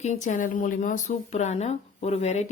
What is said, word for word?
cooking channel மூலிமா சூப்பரான ஒரு வெரைட்டி